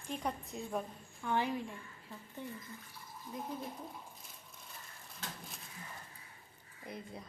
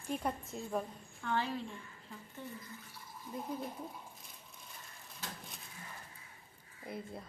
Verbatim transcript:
কি খাচ্ছিস বল? হাওয়াই মিঠাই, শক্ত মিঠাই। দেখি দেখি, এই যে